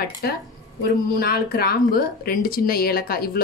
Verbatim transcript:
பட்டை, ஒரு நாலு கிராம்பு, ரெண்டு சின்ன ஏலக்காய், இவ்வளோ